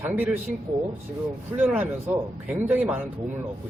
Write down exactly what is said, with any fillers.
장비를 신고 지금 훈련을 하면서 굉장히 많은 도움을 얻고